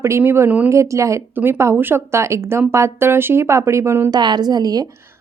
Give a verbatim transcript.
पापडी मी बनवून घेतल्या आहेत. तुम्ही पाहू शकता एकदम पातळ अशी ही पापडी बनवून तयार झाली आहे.